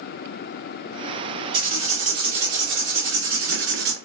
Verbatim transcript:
(no speech)